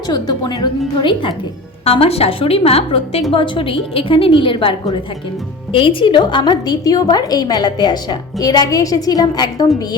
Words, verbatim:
চোদ্দ পনেরো দিন ধরেই থাকে। আমার শাশুড়ি মা প্রত্যেক বছরই এখানে নীলের বার করে থাকেন। এই ছিল আমার দ্বিতীয়বার এই মেলাতে আসা। এর আগে এসেছিলাম একদম বিয়ে